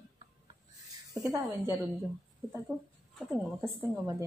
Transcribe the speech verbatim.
Pakita mo yung jaron ko. Kita ko. Pati nga, makasitin ka ba din?